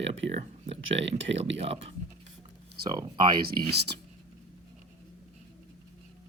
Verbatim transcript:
up here. The J and K will be up. So I is east.